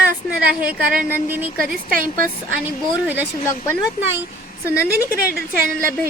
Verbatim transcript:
असणार आहे, कारण नंदिनी कधीच टाइमपास आणि बोर होईल असे ब्लॉग बनवत नाही. सो नंदिनी क्रिएटर चॅनलला भेट